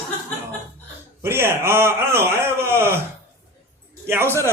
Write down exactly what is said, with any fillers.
No. But yeah, uh, I don't know. I have a. Uh, yeah, I was at a.